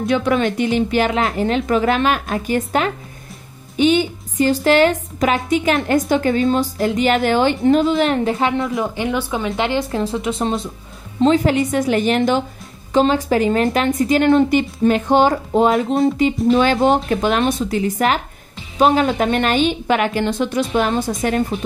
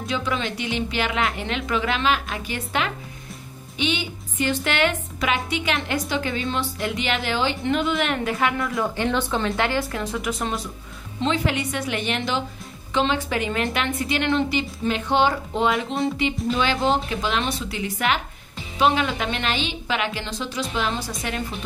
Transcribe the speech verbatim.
Yo prometí limpiarla en el programa, aquí está. Y si ustedes practican esto que vimos el día de hoy, no duden en dejárnoslo en los comentarios, que nosotros somos muy felices leyendo cómo experimentan. Si tienen un tip mejor o algún tip nuevo que podamos utilizar, pónganlo también ahí para que nosotros podamos hacer en futuro.